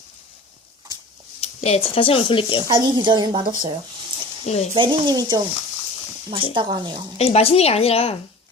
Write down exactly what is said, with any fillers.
네, 다시 한번 돌릴게요. 하기 그 전에는 맛없어요. 네. 매니님이 좀 맛있다고 하네요. 아니, 맛있는 게 아니라